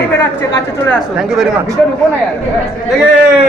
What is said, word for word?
বেরাচ্ছে কাছে চলে আসো। Thank you very much. Video ঢুকো না यार।